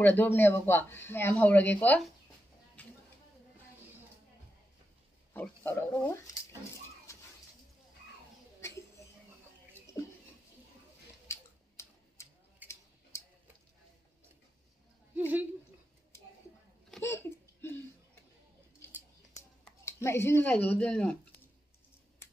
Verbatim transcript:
ꯍꯧꯔꯗꯣꯕꯅꯦꯕꯀꯣ ꯃꯌꯥꯝ ꯍꯧꯔꯒꯦꯀꯣ ꯍꯧꯔꯣ Mẹ xin cái này rồi đây nè.